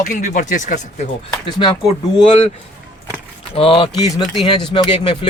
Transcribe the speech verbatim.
Locking भी purchase कर सकते हो। तो इसमें आपको डुअल कीज मिलती हैं, जिसमें एक में